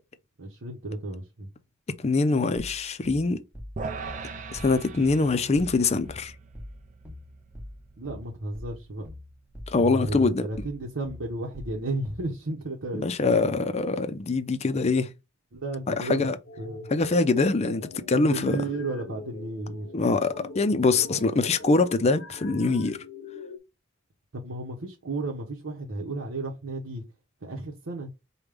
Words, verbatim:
عشرين تلاتة وعشرين. اتنين وعشرين، سنة اتنين وعشرين في ديسمبر. لا ما تهزرش بقى. اه والله مكتوب قدام. تلاتين ديسمبر وواحد يناير عشرين تلاتة وعشرين. باشا دي دي كده ايه، لا انت كده بت حاجة حاجة فيها جدال، يعني انت بتتكلم قبل النيو في يير ولا بعد النيو يير؟ ما- يعني بص، اصلا مفيش كورة بتتلعب في النيو يير. طب ما هو مفيش كورة، مفيش واحد هيقول عليه راح نادي في آخر سنة.